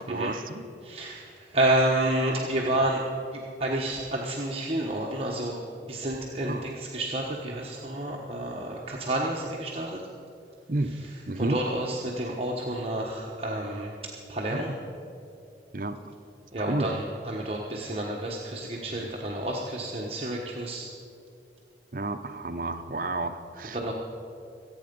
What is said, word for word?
Mhm. Ähm, wir waren eigentlich an ziemlich vielen Orten. Also, wir sind in Ah. Dings gestartet, wie heißt es noch mal? Äh, Catania sind wir gestartet. Hm. Von dort Mhm. aus mit dem Auto nach, ähm, Palermo. Ja, Ja, und cool. dann haben wir dort bisschen an der Westküste gechillt, dann an der Ostküste in Syracuse. Ja, Hammer. Wow. Und dann noch